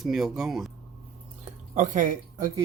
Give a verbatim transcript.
Meal going. Okay, okay.